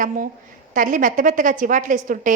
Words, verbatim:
తల్లి మెత్తమెత్తగా చివాట్లేస్తుంటే